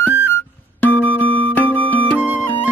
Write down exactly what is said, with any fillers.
(no speech)